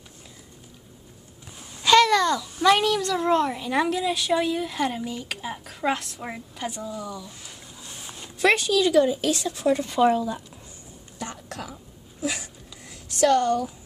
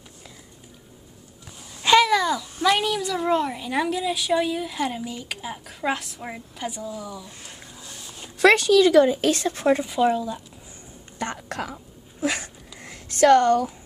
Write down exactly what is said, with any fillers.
Hello, my name's Aurora, and I'm going to show you how to make a crossword puzzle. First, you need to go to ace of portal dot com. So,